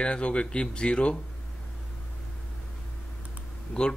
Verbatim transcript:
Okay, keep zero. Good.